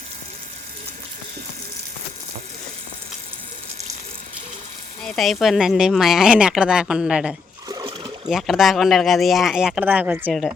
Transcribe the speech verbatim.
అయితే అయిపోయిందండి. మా ఆయన ఎక్కడ దాకా ఉన్నాడు, ఎక్కడ దాకా ఉన్నాడు కదా, ఎక్కడ దాకా వచ్చాడు.